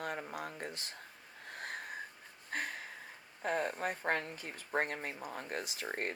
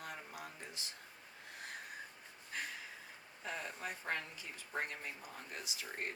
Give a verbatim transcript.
A lot of mangas. Uh, my friend keeps bringing me mangas to read.